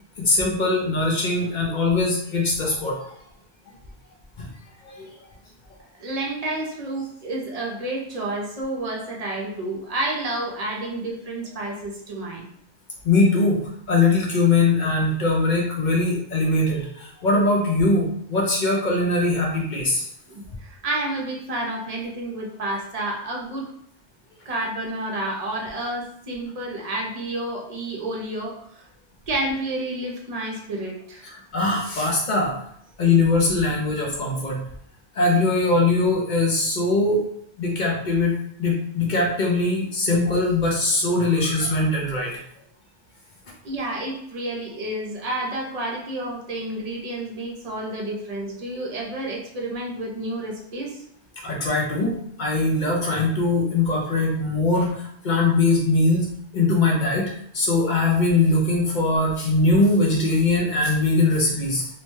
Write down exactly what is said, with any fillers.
It's simple, nourishing, and always hits the spot. Lentil soup is a great choice, so versatile too. I love adding different spices to mine. Me too. A little cumin and turmeric really elevate it. What about you? What's your culinary happy place? I am a big fan of anything with pasta, a good carbonara or a simple aglio e olio can really lift my spirit. Ah, pasta, a universal language of comfort. Aglio e olio is so decaptivate, de- decaptively simple but so delicious when done right. Yeah, it really is. Uh, the quality of the ingredients makes all the difference. Do you ever experiment with new recipes? I try to. I love trying to incorporate more plant-based meals into my diet. So I've been looking for new vegetarian and vegan recipes.